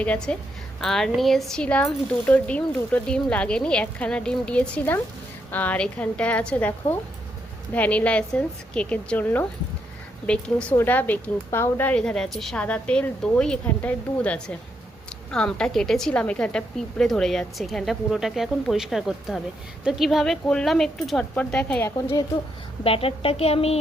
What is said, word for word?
গেছে। আর নিয়ে এসেছিলাম দুটো ডিম, দুটো ডিম লাগেনি, একখানা ডিম দিয়েছিলাম। আর এখানটায় আছে দেখো ভ্যানিলা এসেন্স কেকের জন্য, বেকিং সোডা, বেকিং পাউডার, এধারে আছে সাদা তেল, দই, এখানটায় দুধ আছে। আমটা কেটেছিলাম, এখানটা পিঁপড়ে ধরে যাচ্ছে, এখানটা পুরোটাকে এখন পরিষ্কার করতে হবে। তো কিভাবে করলাম একটু ঝটপট দেখাই। এখন যেহেতু ব্যাটারটাকে আমি